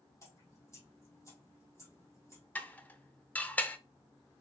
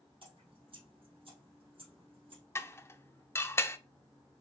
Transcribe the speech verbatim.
(no speech)